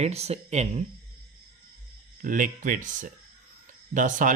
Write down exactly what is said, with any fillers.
in liquids. The